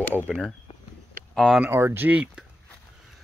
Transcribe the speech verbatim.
opener on our Jeep.